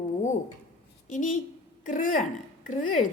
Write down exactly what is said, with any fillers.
ഊ. ഇനി കൃ ആണ്. കൃ എഴുതി